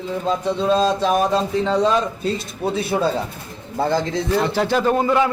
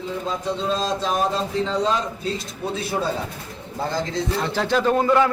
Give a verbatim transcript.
বাচ্চা জোড়া চাওয়া দাম তিন হাজার, ফিক্সড পঁচিশশো টাকা। বাঘা গ্রিজের। আচ্ছা আচ্ছা, তো বন্ধুরা